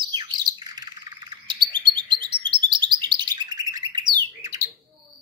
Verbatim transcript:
(no speech)